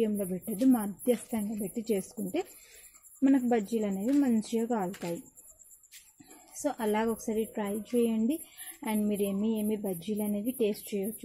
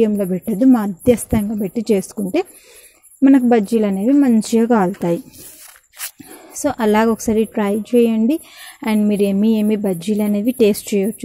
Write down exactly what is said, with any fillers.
మీడియంలో పెట్టద్దు, మధ్యస్థంగా పెట్టి చేసుకుంటే మనకు బజ్జీలు అనేవి మంచిగా కాలుతాయి. సో అలాగ ఒకసారి ట్రై చేయండి అండ్ మీరు ఎమ్మి ఎమ్మి బజ్జీలు అనేవి టేస్ట్ చేయొచ్చు.